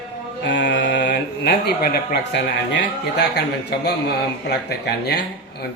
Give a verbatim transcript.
E, nanti pada pelaksanaannya kita akan mencoba mempraktekannya